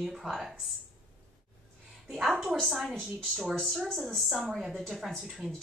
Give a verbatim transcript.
new products. The outdoor signage in each store serves as a summary of the difference between the